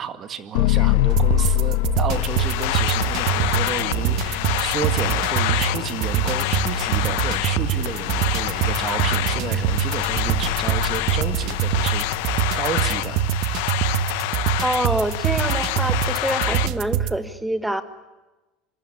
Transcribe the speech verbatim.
好的情况下，很多公司在澳洲这边其实他们很多都已经缩减了对于初级员工、初级的或者数据类的员工的一个招聘，现在可能基本上就只招一些中级或者是高级的。哦，这样的话其实还是蛮可惜的。